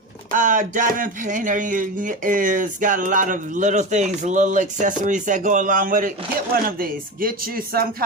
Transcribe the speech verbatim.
Uh, diamond painter is got a lot of little things, little accessories that go along with it. Get one of these. Get you some kind